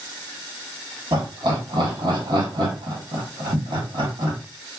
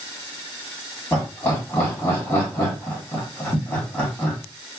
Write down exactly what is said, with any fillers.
(no speech)